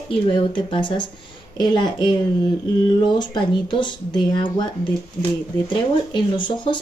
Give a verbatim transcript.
y luego te pasas el, el, los pañitos de agua de, de, de trébol en los ojos